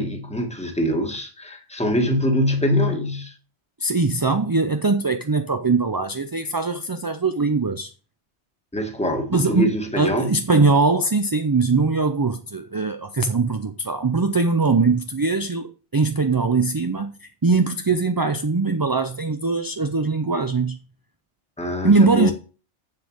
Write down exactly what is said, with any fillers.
e que muitos deles são mesmo produtos espanhóis. Sim, são, e é tanto é que na própria embalagem até faz a referência às duas línguas. Mas qual? O Mas português e o espanhol? uh, espanhol, sim, sim, imagina um iogurte, uh, ou quer dizer, um produto. ah, Um produto tem um nome em português, e em espanhol em cima e em português em baixo. Uma embalagem tem os dois, as duas linguagens. Ah, E já embora, estou.